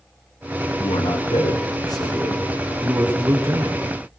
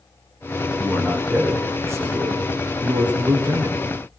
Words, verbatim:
You are not dead, I said. You are through, Lieutenant?